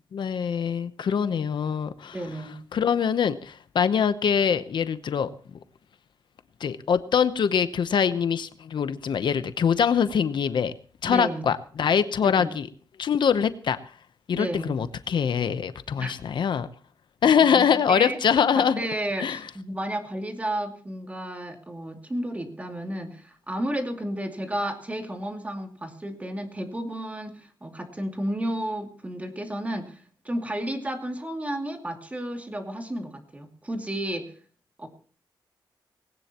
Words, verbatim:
네. 그러네요. 네네. 그러면은 만약에 예를 들어 뭐 이제 어떤 쪽의 교사님이신지 모르겠지만 예를 들어 교장 선생님의 네. 철학과 나의 네. 철학이 충돌을 했다. 이럴 땐 네. 그럼 어떻게 보통 하시나요? 이게, 어렵죠? 네, 만약 관리자분과 어, 충돌이 있다면은 아무래도 근데 제가 제 경험상 봤을 때는 대부분 어, 같은 동료분들께서는 좀 관리자분 성향에 맞추시려고 하시는 것 같아요. 굳이 어,